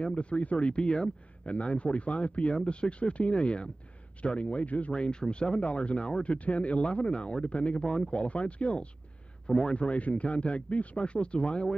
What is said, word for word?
a m to three thirty p m and nine forty-five p m to six fifteen a m Starting wages range from seven dollars an hour to ten dollars, eleven dollars an hour, depending upon qualified skills. For more information, contact Beef Specialists of Iowa